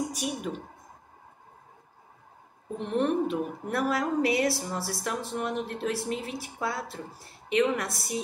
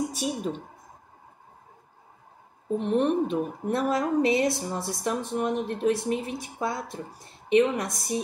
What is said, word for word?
sentido. O mundo não é o mesmo, nós estamos no ano de dois mil e vinte e quatro. Eu nasci